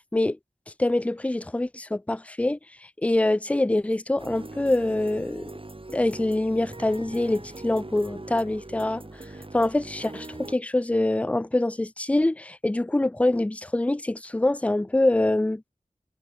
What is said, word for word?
Mais quitte à mettre le prix, j'ai trop envie qu'il soit parfait et heu, tu sais, il y a des restos un peu, heu, avec les lumières tamisées, les petites lampes aux tables et cetera. Enfin, en fait, je cherche trop quelque chose, heu, un peu dans ce style et du coup, le problème des bistronomiques, c'est que souvent, c'est un peu, hem